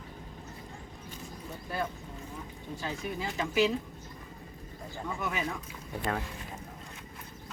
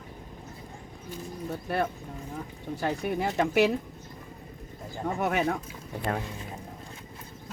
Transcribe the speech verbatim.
เบิดแล้วเนาะสงสัยซื้อแนวจำเป็นเนาะพ่อแพทย์เนาะใช่ไหม